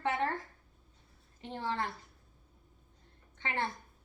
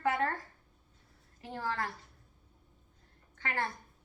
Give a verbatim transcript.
butter, and you want to kind of